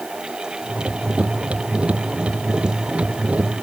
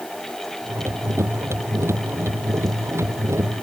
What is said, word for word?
(no speech)